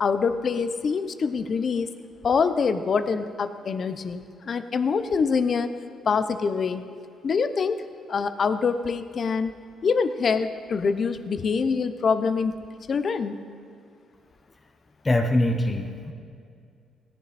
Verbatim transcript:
Outdoor players seems to be release all their bottled up energy and emotions in a positive way. Do you think uh, outdoor play can even help to reduce behavioral problem in children? Definitely.